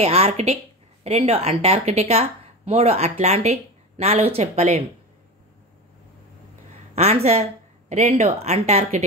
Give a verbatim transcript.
Arctic, రెండు Antarctica, మూడు Atlantic, నాలుగు చెప్పలేం. ఆన్సర్ రెండు అంటార్కిటిక్.